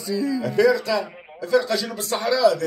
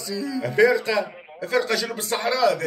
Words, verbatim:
فرقه فرقه جنوب الصحراء.